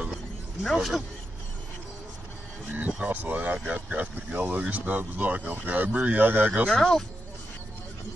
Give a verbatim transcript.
No. Also, I got got to get all of these stuff. Like, okay, I agree. I got to go.